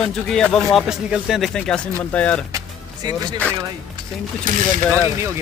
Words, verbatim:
बन चुकी है। अब हम वापस निकलते हैं, देखते हैं क्या सीन बनता है यार। सीन कुछ नहीं बनेगा भाई, सीन कुछ नहीं बन रहा है।